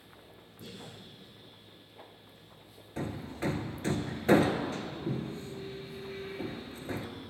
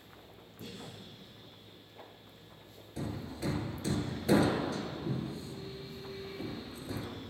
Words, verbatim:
(no speech)